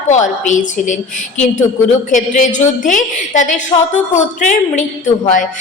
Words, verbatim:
পর পেয়েছিলেন, কিন্তু কুরুক্ষেত্রের যুদ্ধে তাদের শতপুত্রের মৃত্যু হয়।